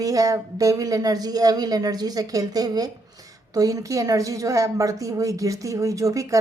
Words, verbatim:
भी है devil energy, evil energy से खेलते हुए, तो इनकी एनर्जी जो है बढ़ती हुई गिरती हुई जो भी कर